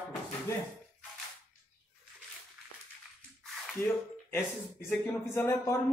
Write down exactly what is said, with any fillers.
vocês verem. Que eu, esse, isso aqui eu não fiz aleatório.